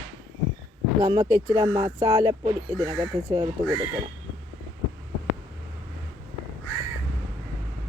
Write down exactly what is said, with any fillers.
നമുക്ക് ഇച്ചിരി മസാലപ്പൊടി ഇതിനകത്ത് ചേർത്ത് കൊടുക്കണം.